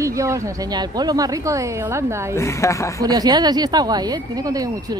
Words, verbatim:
Y yo os enseña el pueblo más rico de Holanda y curiosidades así, está guay, ¿eh? Tiene contenido muy chulo.